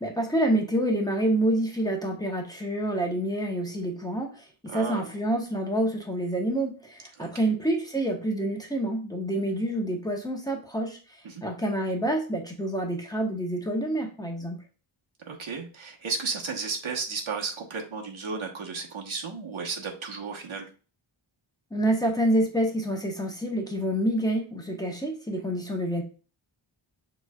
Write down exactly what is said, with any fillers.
Bah, parce que la météo et les marées modifient la température, la lumière et aussi les courants, et ça, ça Ah, influence l'endroit où se trouvent les animaux. Après OK. une pluie, tu sais, il y a plus de nutriments, donc des méduses ou des poissons s'approchent. Mmh. Alors qu'à marée basse, bah, tu peux voir des crabes ou des étoiles de mer, par exemple. OK. Est-ce que certaines espèces disparaissent complètement d'une zone à cause de ces conditions ou elles s'adaptent toujours au final? On a certaines espèces qui sont assez sensibles et qui vont migrer ou se cacher si les conditions deviennent